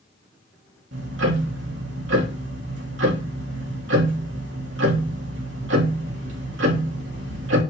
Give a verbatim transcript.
(no speech)